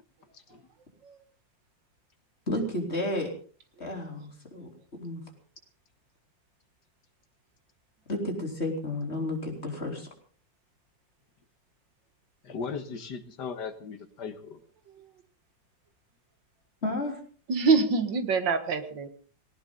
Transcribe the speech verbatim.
Look at that. That house. So, look at the second one. Don't look at the first one. And what is this shit so asking me to pay for? Huh? You better not pay for that.